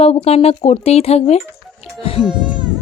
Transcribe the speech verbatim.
বাবু কান্না করতেই থাকবে।